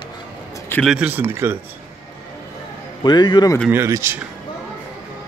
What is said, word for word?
Kirletirsin, dikkat et. Boyayı göremedim ya, Rich.